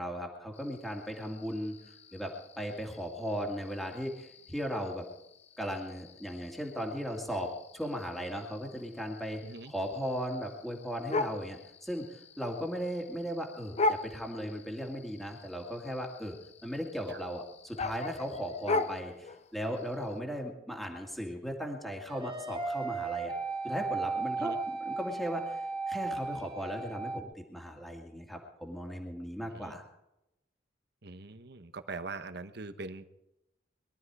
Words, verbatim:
เราครับเขาก็มีการไปทำบุญหรือแบบไปไปขอพรในเวลาที่ที่เราแบบกำลังอย่างอย่างเช่นตอนที่เราสอบช่วงมหาลัยเนาะเขาก็จะมีการไปอือฮึขอพรแบบอวยพรให้เราอย่างเงี้ยซึ่งเราก็ไม่ได้ไม่ได้ว่าเอออย่าไปทำเลยมันเป็นเรื่องไม่ดีนะแต่เราก็แค่ว่าเออมันไม่ได้เกี่ยวกับเราอะสุดท้ายถ้าเขาขอพรไปแล้วแล้วเราไม่ได้มาอ่านหนังสือเพื่อตั้งใจเข้ามาสอบเข้ามหาลัยอะสุดท้ายผลลัพธ์มันก็อือฮึมันก็ไม่ใช่ว่าแค่เขาไปขอพรแล้วจะทำให้ผมติดมหาลัยอย่างเงี้ยครับผมมองในมุมนี้มากกว่า อืมอืมก็แปลว่าอันนั้นคือเป็น